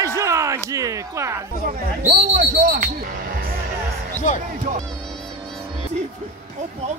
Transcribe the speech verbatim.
Jorge! Quase! Boa, Jorge! Jorge! Jorge!